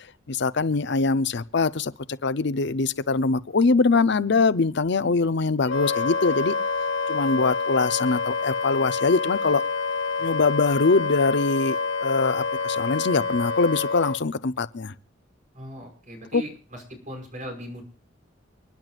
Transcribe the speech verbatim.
Misalkan mie ayam siapa, terus aku cek lagi di de di sekitaran rumahku, "Oh iya beneran ada bintangnya, oh ya lumayan bagus," kayak gitu. Jadi, cuman buat ulasan atau evaluasi aja, cuman kalau nyoba baru dari, eee, aplikasi online sih nggak pernah, aku lebih suka langsung ke tempatnya. Oh, oke. Berarti Aku meskipun sebenarnya lebih mud